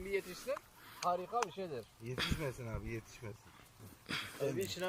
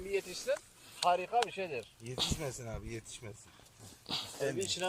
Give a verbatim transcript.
Yetişsin harika bir şeydir. Yetişmesin abi, yetişmesin. Bir içine